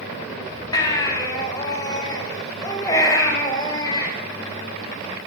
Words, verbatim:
(no speech)